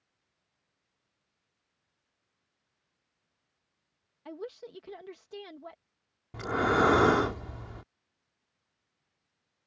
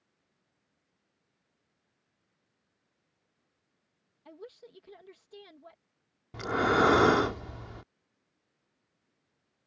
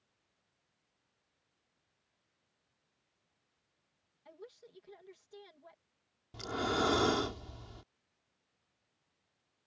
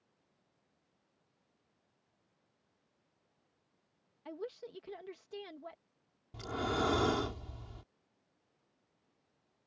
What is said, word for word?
I wish that you could understand what...